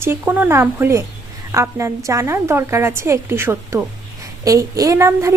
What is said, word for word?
যে কোনো নাম হলে আপনার জানার দরকার আছে একটি সত্য। এই এ নামধারী